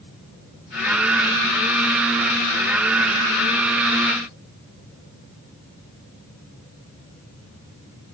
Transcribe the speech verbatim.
(no speech)